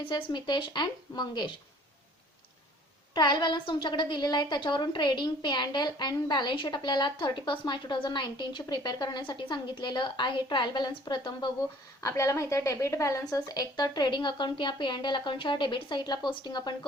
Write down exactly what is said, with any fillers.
Mrs Mitesh and Mangesh. Trial balance तुमच्याकडे दिलेला आहे, त्याच्यावरून trading, P and L and balance sheet आपल्याला thirty first March two thousand नाईन्टीनची prepare करण्यासाठी सांगितलेलं आहे. ट्रायल बॅलन्स प्रथम बघू. आपल्याला माहिती आहे डेबिट बॅलन्सेस एक तर ट्रेडिंग अकाउंट किंवा पी अँड एल अकाउंटच्या डेबिट साईडला पोस्टिंग आपण